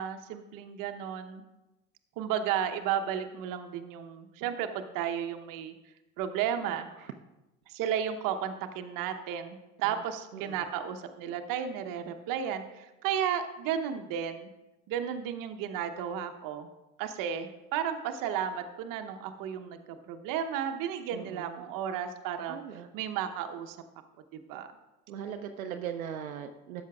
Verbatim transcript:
Ah, simpleng gano'n. Kumbaga ibabalik mo lang din yung siyempre 'pag tayo yung may problema, sila yung kokontakin natin, tapos Mm. kinakausap nila tayo, nire-replyan. Kaya gano'n din, gano'n din yung ginagawa ko. Kasi parang pasalamat ko na nung ako yung nagkaproblema, binigyan nila Mm. akong oras para Tama. may makausap ako, 'di ba? Mahalaga talaga na na